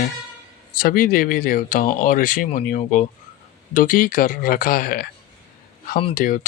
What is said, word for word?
सभी देवी देवताओं और ऋषि मुनियों को दुखी कर रखा है। हम देवता